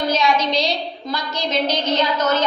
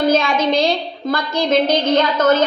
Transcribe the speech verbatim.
आदि में मक्की, भिंडी, घिया, तोरी